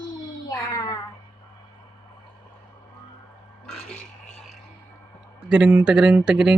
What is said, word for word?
Tegedeng tegedeng tegedeng.